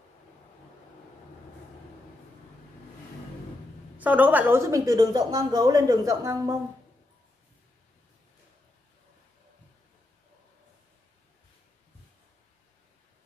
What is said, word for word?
Sau đó các bạn nối giúp mình từ đường rộng ngang gấu lên đường rộng ngang mông.